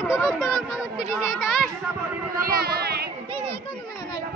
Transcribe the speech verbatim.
Tubog-tubog pamut ko di sa itaas. Hindi, ikaw naman nanalo.